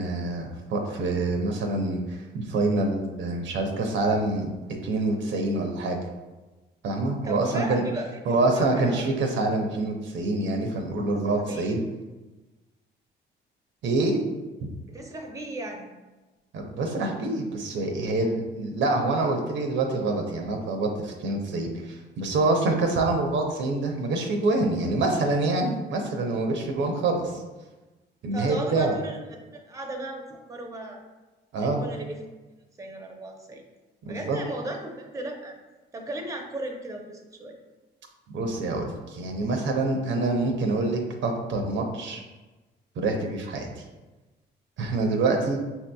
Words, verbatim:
ف- في مثلا الفاينل، آه، مش عارف كأس عالم اتنين وتسعين ولا حاجة. فاهمة؟ هو طب أصلا ما كان دلوقتي في هو أصلا ما كانش فيه كأس عالم اتنين وتسعين يعني، فنقول اربعة وتسعين. بيه إيه؟ بتسرح بيه يعني. بسرح بيه بس هي. لا، هو أنا قلت لي دلوقتي غلط يعني، أنا اتلخبطت في اتنين وتسعين. بس هو أصلا كأس عالم اربعة وتسعين ده ما جاش فيه جوان يعني، مثلا يعني مثلا هو ما جاش فيه جوان خالص. النهائي فتقعدوا بقى بتاعه. طول ال- طول القعدة بقى بتفكروا بقى مين اه، الجون اللي جه في اتنين وتسعين ولا اربعة وتسعين. بجد بالظبط. الموضوع انه بجد لأ. طب كلمني على الكورة يمكن اتبسط شوية. بص يا أقولك يعني، مثلا أنا ممكن أقولك أكتر ماتش فرحت بيه في حياتي. احنا دلوقتي